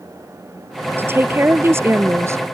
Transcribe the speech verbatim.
To take care of these animals,